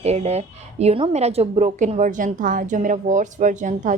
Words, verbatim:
है। You know मेरा जो ब्रोकन वर्जन था, जो मेरा वर्ड्स वर्जन था,